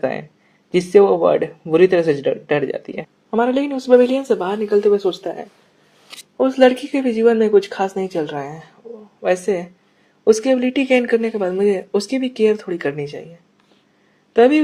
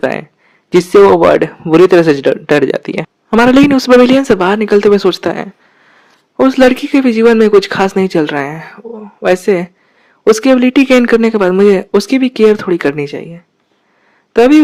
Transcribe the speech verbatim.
सकता है, जिससे वो बर्ड बुरी तरह से डर जाती है। हमारा लेकिन उस पवेलियन से बाहर निकलते हुए सोचता है उस लड़की के भी जीवन में कुछ खास नहीं चल रहा है, वैसे उसकी एबिलिटी गेन करने के बाद मुझे उसकी भी केयर थोड़ी करनी चाहिए। तभी